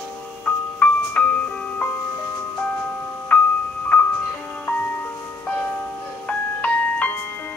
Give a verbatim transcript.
(no speech)